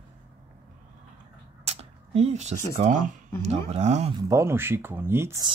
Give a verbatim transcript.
I wszystko. wszystko. Mhm. Dobra, w bonusiku nic.